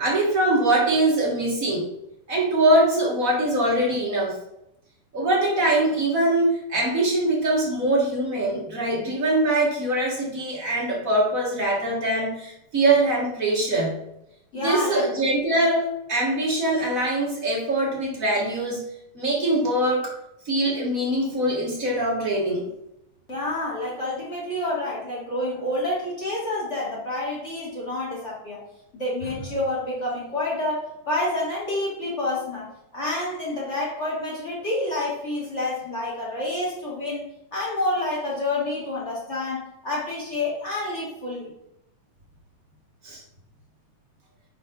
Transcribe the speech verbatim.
away from what is missing and towards what is already enough. Over the time, even ambition becomes more human, right, driven by curiosity and purpose rather than fear and pressure. This Yeah, uh, gentler ambition aligns effort with values, making work feel meaningful instead of draining. Yeah, like ultimately you're right. Like growing older teaches us that the priorities do not disappear. They mature, becoming quieter, wiser, and deeply personal. And in the that quiet maturity, life feels less like a race to win and more like a journey to understand, appreciate, and live fully.